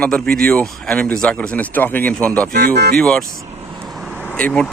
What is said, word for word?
Another video M M D Zakir Hussain is talking in front of you viewers. এই